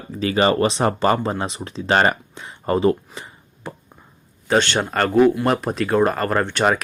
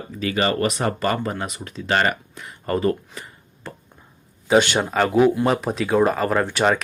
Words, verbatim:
ಇದೀಗ ಹೊಸ ಬಾಂಬನ್ನು ಸುಡುತ್ತಿದ್ದಾರೆ. ಹೌದು, ದರ್ಶನ್ ಹಾಗೂ ಉಮಾಪತಿ ಗೌಡ ಅವರ ವಿಚಾರಕ್ಕೆ